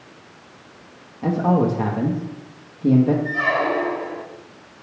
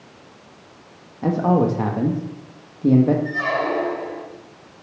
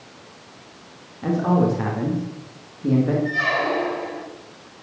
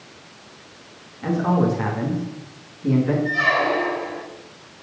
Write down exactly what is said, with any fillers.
As always happens, the inventor